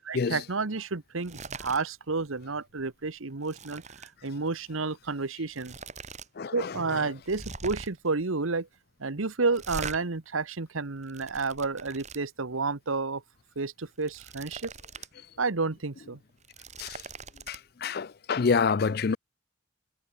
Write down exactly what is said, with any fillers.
Like Yes. technology should bring hearts closer, not replace emotional emotional conversation. So uh, there's a question for you. Like, uh, do you feel online interaction can ever replace the warmth of face-to-face friendship? I don't think so. Yeah, but you know.